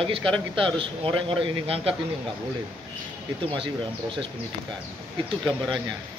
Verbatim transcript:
Lagi sekarang kita harus orang-orang ini ngangkat ini nggak boleh. Itu masih dalam proses penyidikan. Itu gambarannya.